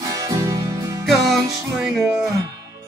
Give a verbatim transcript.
Gunslinger